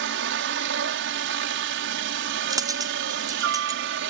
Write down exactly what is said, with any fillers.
(no speech)